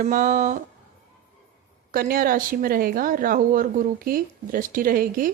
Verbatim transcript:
कन्या राशि में रहेगा, राहु और गुरु की दृष्टि रहेगी।